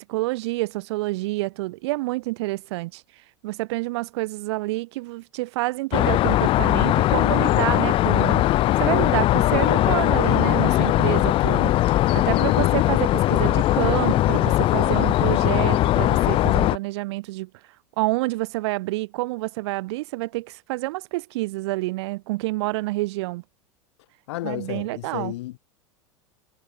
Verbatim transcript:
psicologia, sociologia, tudo. E é muito interessante. Você aprende umas coisas ali que vo- te fazem entender o comportamento e como lidar, né, com... Você vai lidar com o ser humano ali, né, na sua empresa. Até para você fazer pesquisa de campo, para você fazer um projeto, para você fazer um planejamento de aonde você vai abrir, como você vai abrir, você vai ter que fazer umas pesquisas ali, né, com quem mora na região. Ah, não, É isso bem é, isso legal. aí.